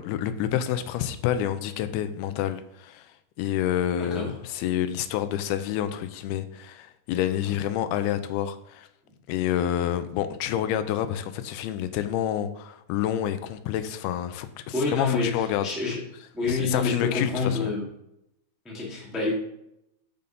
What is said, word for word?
Le, le- le personnage principal est handicapé mental. Et euh, D'accord. c'est l'histoire de sa vie, entre guillemets. Il a une vie vraiment aléatoire. Et euh, bon, tu le regarderas parce qu'en fait, ce film il est tellement long et complexe. Enfin, faut que- Oui, vraiment, non, faut que mais tu je, le regardes. je- je- oui, C'est oui, c'est non, un mais je film peux culte, de toute comprendre. façon. euh, Ok. Bah,